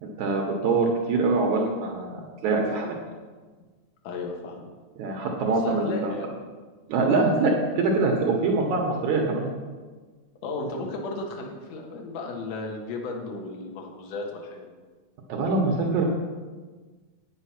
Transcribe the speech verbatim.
انت بتدور كتير قوي عقبال ما تلاقي اكل حلال. ايوه فاهم. يعني حتى بس معظم ال هتلاقي يعني. لا لا، هتلاقي كده كده هتلاقي، وفي مطاعم مصريه كمان. اه انت ممكن برضه تخليك في الامان بقى، ال- الجبن والمخبوزات والحاجات دي. انت بقى لو مسافر